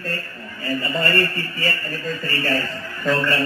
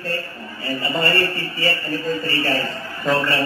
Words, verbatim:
And abangan yung fiftieth anniversary guys. Sobrang